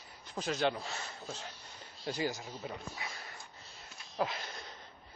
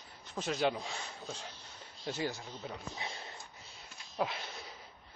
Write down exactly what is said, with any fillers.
Después es llano, pues enseguida se recupera el ritmo. Ah.